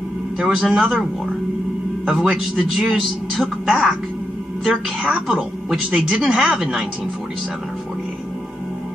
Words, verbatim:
there was another war, of which the Jews took back their capital, which they didn't have in nineteen forty-seven or forty-eight.